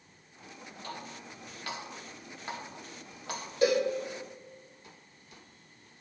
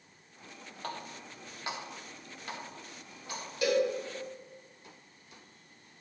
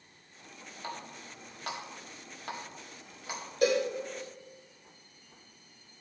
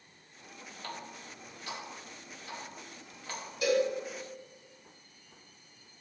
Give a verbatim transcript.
(no speech)